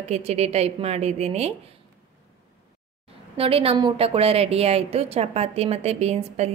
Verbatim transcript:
Khichdi type ಮಾಡಿದ್ದೀನಿ ನೋಡಿ. ನಮ್ಮ ಊಟ ಕೂಡ ರೆಡಿ ಆಯಿತು. ಚಪಾತಿ ಮತ್ತು ಬೀನ್ಸ್ ಪಲ್ಯ